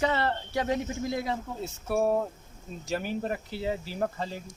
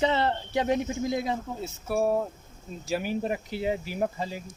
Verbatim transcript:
क्या क्या बेनिफिट मिलेगा हमको? इसको ज़मीन पर रखी जाए दीमक खा लेगी,